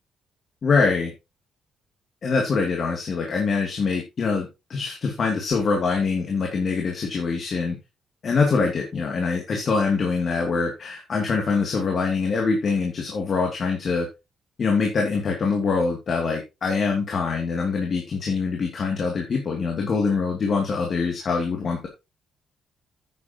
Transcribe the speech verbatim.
Right. And that's what I did, honestly, like, I managed to make you know, to sh to find the silver lining in, like, a negative situation, and that's what I did, you know, and I I still am doing that where I'm trying to find the silver lining in everything and just overall trying to, you know, make that impact on the world that, like, I am kind and I'm gonna be continuing to be kind to other people, you know, the golden rule, do unto others how you would want the